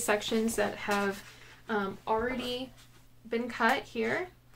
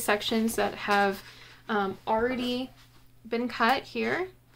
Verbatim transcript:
sections that have um, already been cut here.